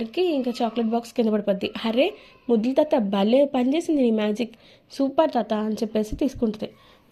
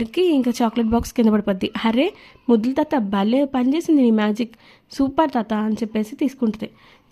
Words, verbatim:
ఇంకా chocolate box కింద పడిపోద్ది. అరే ముద్దుల తాత భలే పనిచేసింది నీ మ్యాజిక్, సూపర్ తాత అని చెప్పేసి తీసుకుంటుంది.